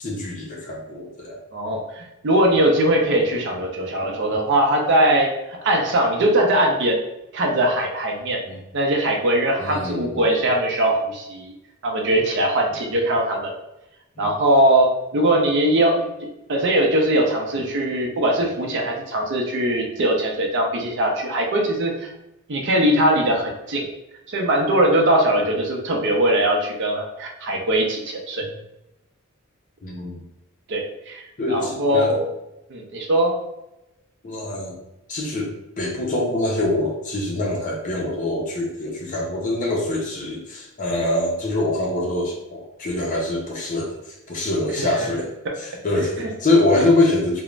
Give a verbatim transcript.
近距离的看过这样。哦，如果你有机会可以去小琉球，小琉球的话，它在岸上，你就站在岸边看着海海面，那些海龟，因为它们是乌龟，所以它们需要呼吸，它们就会起来换气，你就看到它们。然后，如果你也有本身有就是有尝试去，不管是浮潜还是尝试去自由潜水这样闭气下去，海龟其实你可以离它离得很近，所以蛮多人就到小琉球就是特别为了要去跟海龟一起潜水。嗯，对。然后，嗯，你说？那其实北部、中部那些我其实那个海边我都去有去看过，就是那个水质，呃，就是我看过之后，我觉得还是不适不适合下水，对，所以我还是会选择去